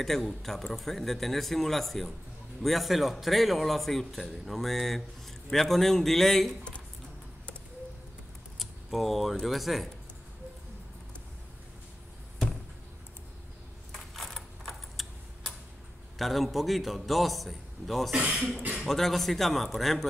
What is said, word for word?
¿Qué te gusta, profe? De tener simulación. Voy a hacer los tres y luego lo hacéis ustedes. No me... Voy a poner un delay por, yo qué sé, tarda un poquito, doce, doce. Otra cosita más, por ejemplo,